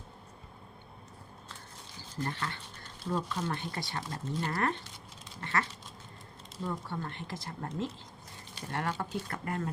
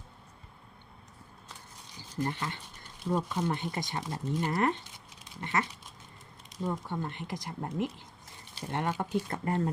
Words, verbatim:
นะคะรวบเข้ามาให้กระชับแบบนี้นะนะคะรวบเข้ามาให้กระชับแบบนี้เสร็จแล้วเราก็พลิกกลับด้านมา